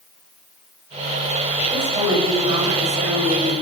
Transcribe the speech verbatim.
This